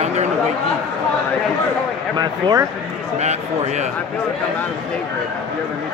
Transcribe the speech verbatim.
Down there in the weight heat. Math four? Math four, yeah. I feel like I'm out of the favorite.